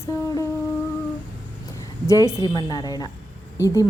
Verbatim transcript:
జై శ్రీమన్నారాయణ. ఇది